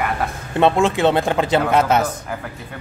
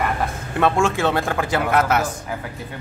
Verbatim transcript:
ke atas. lima puluh kilometer per jam ke atas. Efektifnya